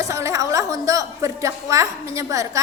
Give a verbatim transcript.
oleh Allah untuk berdakwah, menyebarkan